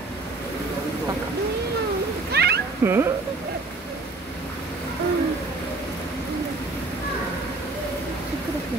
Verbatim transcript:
Hmm?